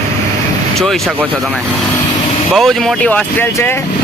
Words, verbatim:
જોઈ શકો છો તમે, બહુ જ મોટી હોસ્ટેલ છે